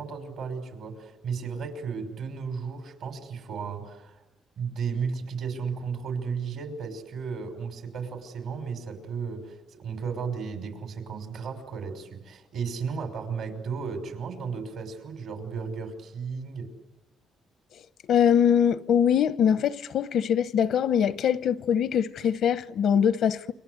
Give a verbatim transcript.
entendu parler, tu vois? Mais c'est vrai que de nos jours, je pense qu'il faut un des multiplications de contrôle de l'hygiène parce que, heu, on le sait pas forcément, mais ça peut, heu, on peut avoir des des conséquences graves, quoi, là-dessus. Et sinon, à part McDo, heu, tu manges dans d'autres fast-food, genre Burger King? Hem, oui, mais en fait, je trouve que je sais pas si tu es d'accord, mais il y a quelques produits que je préfère dans d'autres fast-food.